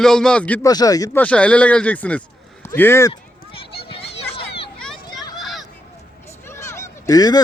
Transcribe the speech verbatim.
Olmaz. Git başa. Git başa. El ele geleceksiniz. Git. İyi de